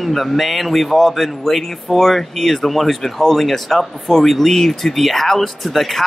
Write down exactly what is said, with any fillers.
The man we've all been waiting for. He is the one who's been holding us up before we leave to the house, to the